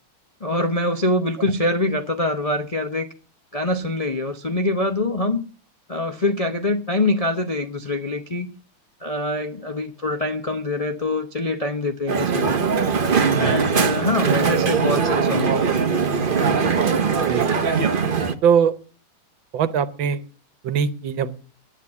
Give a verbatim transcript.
और मैं उसे वो बिल्कुल शेयर भी करता था हर बार कि यार देख गाना सुन ले ये और सुनने के बाद वो हम अ, फिर क्या कहते हैं टाइम निकालते थे एक-दूसरे के लिए कि अ, अभी थोड़ा टाइम कम दे रहे हैं तो चलिए टाइम देते हैं एक-दूसरे को एंड हाँ, वैसे ऐसे बहुत सारे सॉन्ग हैं। तो बहुत आपने यूनिक चीज़ हम